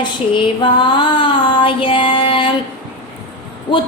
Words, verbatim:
शिवाय।